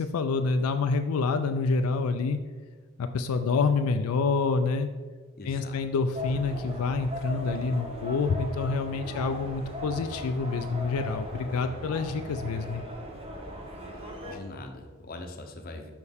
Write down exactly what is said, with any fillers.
você falou, né, dá uma regulada no geral ali, a pessoa dorme melhor, né, tem essa Exato. endorfina que vai entrando ali no corpo, então realmente é algo muito positivo mesmo no geral. Obrigado pelas dicas mesmo, hein. De nada. Olha só, você vai ver.